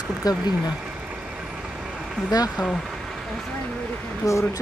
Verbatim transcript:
Сколько видно. Вдохал.